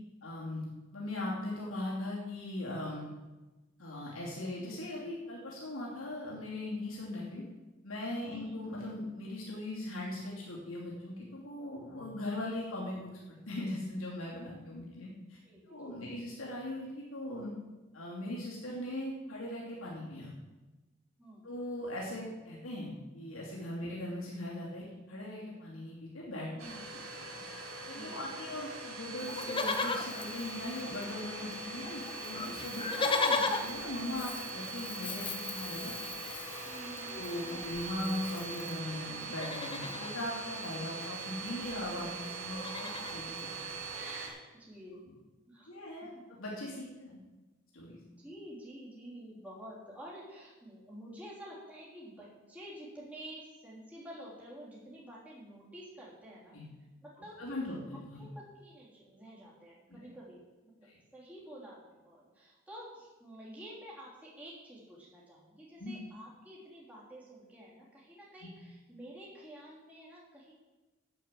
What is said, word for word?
अम, mummy आपने तो कहा था कि अम, अ, ऐसे जैसे अभी कल-परसों हुआ था मेरे नीस और नेफ़्यू, मैं इनको मतलब मेरी स्टोरीज़ हैंड स्केच्ड होती है बच्चों की, तो वो वो घर वाले कॉमिक बुक्स पढ़ते हैं जैसे जो मैं बनाती हूँ उनके लिए। जी, तो मेरी सिस्टर आई हुई थी तो अ, मेरी सिस्टर ने खड़े रह के पानी पिया। हुँ, तो ऐसे कहते हैं कि ऐसे घर मेरे घर में सिखाया जाता है कि खड़े रह के पानी नहीं पीते, बैठ के पीते हैं। तो वो आती है और दो दो ऐसे बॉटल्स बोलती है, "नहीं, बड़े-बड़े बोलती है, नहीं।" तो उसका बेटा आता है, बोलता है, "मम्मा आप ऐसे खड़े रह के क्यों खा रहे हो?" तो बोली, "हाँ, सॉरी अ, बैठ गया था।" बेटा आप कब आए हो? आप नहीं क्या अब आपने मम्मा पापा कब बोले थे? जी। ये है, तो बच्चे सीखते हैं स्टोरी से। जी, जी, जी, बहुत और उम, मुझे ऐसा लगता है कि बच्चे जितने सेंसिबल होते हैं, वो जितनी बातें नोटिस करते हैं ना, जी, मतलब ऑब्जर्वेंट होते हैं हम बहुत। बन के ही रह ज रह जाते हैं राइट, कभी-कभी। मतलब राइट। सही बोला आपने बहुत। तो उम, ये मैं आपसे एक चीज़ पूछना चाहूँगी, हुँ, जैसे आपकी इतनी बातें सुन के है ना, कहीं न कहीं जी, मेरे ख़्याल में है ना, कहीं